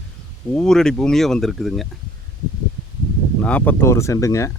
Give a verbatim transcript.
ஊரடி பூமியே வந்திருக்குதுங்க. நாற்பத்தோரு சென்ட்டுங்க.